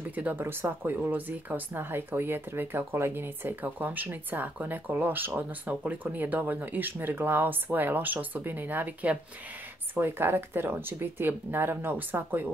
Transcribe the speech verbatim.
biti dobar u svakoj ulozi, kao snaha i kao jetrve, i kao koleginica i kao komšinica. Ako je neko loš, odnosno ukoliko nije dovoljno išmirglao svoje loše osobine i navike, svoj karakter, on će biti naravno u svakoj